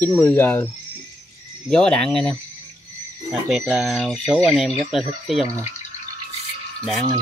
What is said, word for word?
chín mươi G gió đạn anh em, đặc biệt là một số anh em rất là thích cái dòng này đạn này.